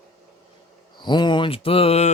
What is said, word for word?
Orange bud.